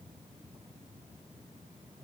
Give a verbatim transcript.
(no speech)